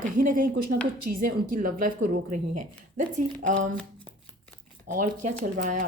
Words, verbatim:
कहीं ना कहीं कुछ ना कुछ चीज़ें उनकी लव लाइफ को रोक रही हैं। लेट्स सी और क्या चल रहा है